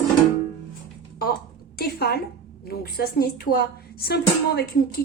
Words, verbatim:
en Tefal. Donc ça se nettoie simplement avec une petite